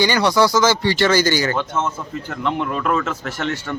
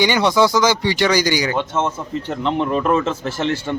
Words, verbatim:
ಏನೇನು ಹೊಸ ಹೊಸದ ಫ್ಯೂಚರ್ ಐತ್ರಿ ಈಗ ಹೊಸ ಹೊಸ ಫ್ಯೂಚರ್ ನಮ್ಮ ರೋಟೋವೇಟರ್ ಸ್ಪೆಷಲಿಸ್ಟ್ ಅಂತ